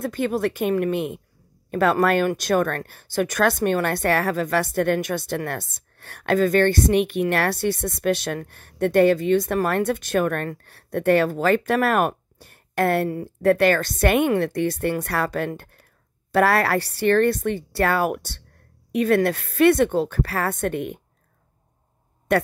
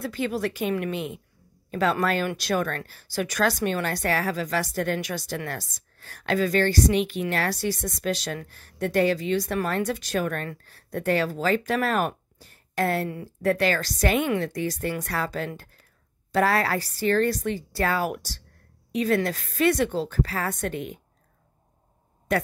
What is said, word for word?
the people that came to me about my own children. So trust me when I say I have a vested interest in this. I have a very sneaky, nasty suspicion that they have used the minds of children, that they have wiped them out, and that they are saying that these things happened. But I, I seriously doubt even the physical capacity that